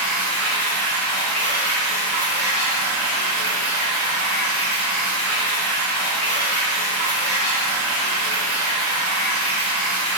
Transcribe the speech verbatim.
(no speech)